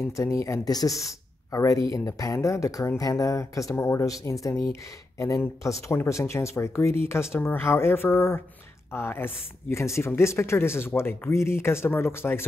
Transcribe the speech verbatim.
instantly, and this is already in the Panda, the current Panda customer orders instantly, and then plus twenty percent chance for a greedy customer. However, uh, as you can see from this picture, this is what a greedy customer looks like. So